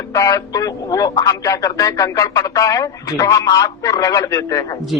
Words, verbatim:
तो वो हम क्या करते हैं, कंकड़ पड़ता है तो हम आग को रगड़ देते हैं।